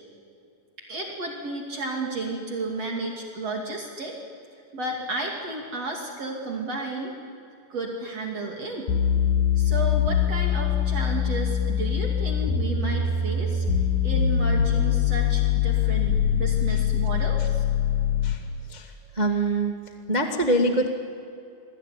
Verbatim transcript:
It would be challenging to manage logistics, but I think our skill combined could handle it. So, what kind of challenges do you think we might face in merging such different business models? Um, that's a really good